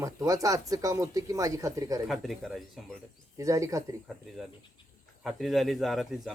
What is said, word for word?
महत्वाचं आजचं काम होतं की माझी खात्री करायची खात्री करायची शंभर टक्के ती झाली खात्री खात्री झाली खात्री झाली दारातली